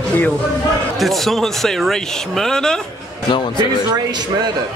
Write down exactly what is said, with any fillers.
Ew. Did what? someone say Ray Schmurder? No one said Who's Ray Schmurder?